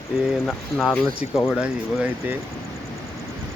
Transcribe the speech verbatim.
ते ना नारळाची कवड आहे बघा इथे.